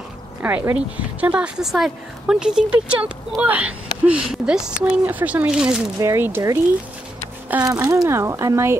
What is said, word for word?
Alright, ready? Jump off the slide. One, two, three, big jump. This swing, for some reason, is very dirty. Um, I don't know. I might